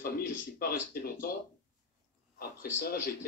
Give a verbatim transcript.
famille, je ne suis pas resté longtemps. Après ça, j'étais